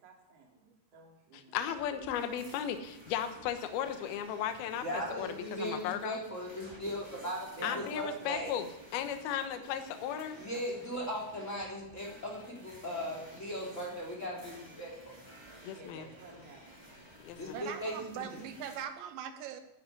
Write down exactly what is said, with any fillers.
I wasn't trying to be funny. Y'all was placing orders with Amber. Why can't I place the order because I'm a Virgo? I'm being respectful. Ain't it time to place the order? Yeah, do it off the line. If other people, uh, Leo's birthday, we gotta be respectful. Yes, ma'am. Yes, ma'am. Because I want my cousin.